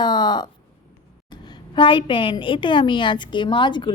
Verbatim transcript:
fry pan, এতে আমি আজকে মাছগুলো